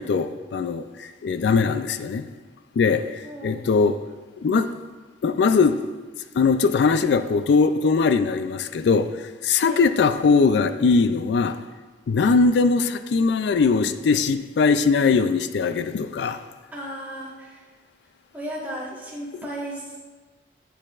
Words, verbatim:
とあの、えー、ダメなんですよね。で、えっと、ま、まず、あの、ちょっと話がこう遠、遠回りになりますけど、避けた方がいいのは、何でも先回りをして失敗しないようにしてあげるとか。ああ、親が心配